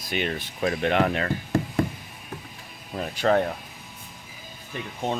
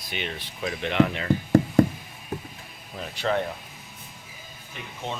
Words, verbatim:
See, there's quite a bit on there. We're going to try a take a corner.